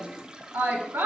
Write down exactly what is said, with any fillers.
Alright,